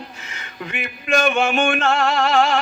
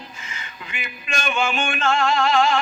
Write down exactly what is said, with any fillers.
విప్లవమునా